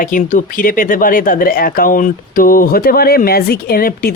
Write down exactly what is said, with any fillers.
কিন্তু ফিরে পেতে পারে তাদের অ্যাকাউন্ট। তো হতে পারে ম্যাজিক এনএফটি